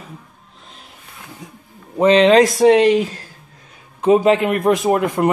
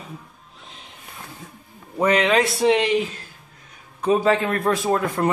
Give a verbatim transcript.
When I say go back in reverse order from